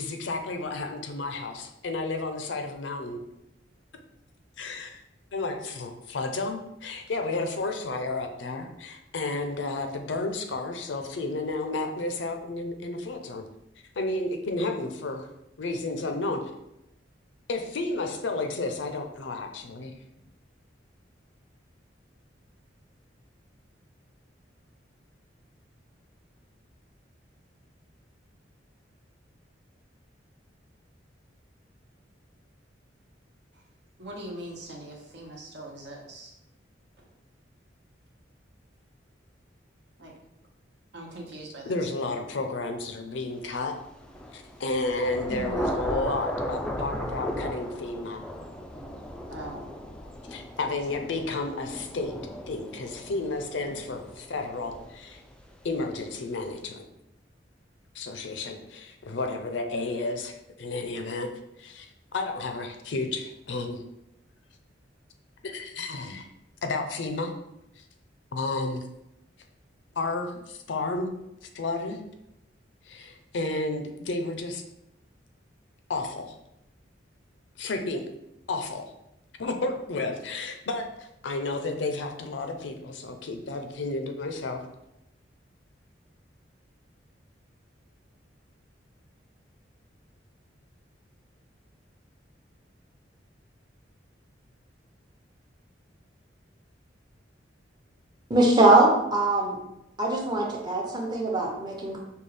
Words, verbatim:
This is exactly what happened to my house, and I live on the side of a mountain. I'm like, flood zone? Yeah, we had a forest fire up there, and uh, the burn scars, so FEMA now mapping this out in, in a flood zone. I mean, it can happen for reasons unknown. If FEMA still exists, I don't know, actually. What do you mean, Cindy, if FEMA still exists? Like, I'm confused by this. There's a lot of programs that are being cut, and there was a lot of talk about cutting FEMA. Oh. Having it become a state thing, because FEMA stands for Federal Emergency Management Association, or whatever the A is in any event. I don't have a huge um, about FEMA. Um, our farm flooded, and they were just awful, freaking awful to work with. But I know that they've helped a lot of people, so I'll keep that opinion to myself. Michelle, um, I just wanted to add something about making